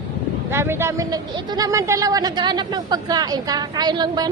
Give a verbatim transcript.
Dami-dami. Ito naman dalawa naghahanap ng pagkain. Kakakain lang ba